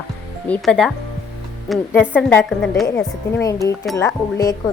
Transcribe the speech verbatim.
ഇനിയിപ്പോൾ ഇതാ രസം ഉണ്ടാക്കുന്നുണ്ട്. രസത്തിന് വേണ്ടിയിട്ടുള്ള ഉള്ളിയൊക്കെ